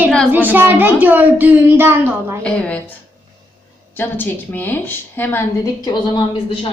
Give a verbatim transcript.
Biraz dışarıda gördüğümden dolayı. Evet. Canı çekmiş. Hemen dedik ki o zaman biz dışarı